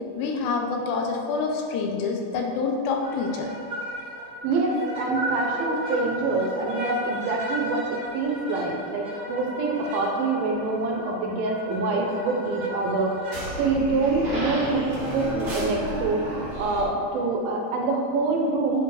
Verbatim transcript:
We have a closet full of strangers that don't talk to each other. Yes, and fashion strangers, I mean, that's exactly what it feels like, like hosting a party where no one of the guests vibes with each other. So you don't know who to sit next to, uh, to, uh, and the whole room